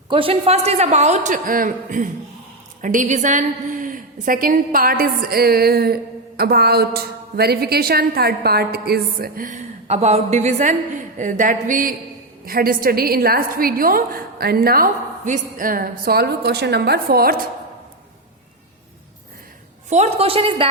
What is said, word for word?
Question first is about um, division. Second part is uh, about verification. Third part is about division uh, that we had studied in last video, and now we uh, solve question number fourth. Fourth question is that